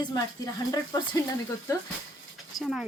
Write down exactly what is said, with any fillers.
ಮಾಡ್ತೀರಾ hundred percent ನನಗೆ ಗೊತ್ತು. ಚೆನ್ನಾಗಿ